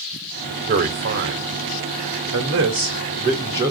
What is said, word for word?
very fine. And this, written just